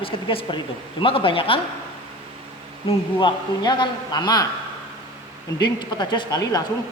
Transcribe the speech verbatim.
Terus ketiga seperti itu. Cuma kebanyakan nunggu waktunya kan lama. Mending cepet aja sekali langsung